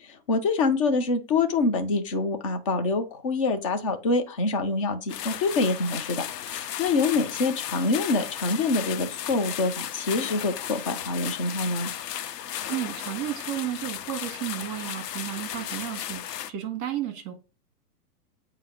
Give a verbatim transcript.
我最常做的是多种本地植物啊，保留枯叶杂草堆，很少用药剂，种飞葵也挺合适的。那有哪些常用的、常见的这个错误做法，其实会破坏花园生态呢？嗯，常见的错误呢就有过度清理药呀，频繁用化学药剂，只种单一的植物。